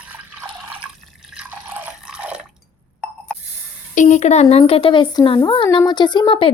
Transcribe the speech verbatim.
ఇంక ఇక్కడ అన్నానికైతే వేస్తున్నాను. అన్నం వచ్చేసి మా పెద్ద